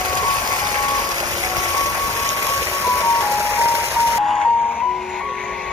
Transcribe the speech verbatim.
(no speech)